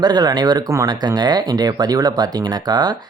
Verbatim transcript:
நண்பர்கள் அனைவருக்கும் வணக்கங்க. இன்றைய பதிவில் பார்த்தீங்கன்னாக்கா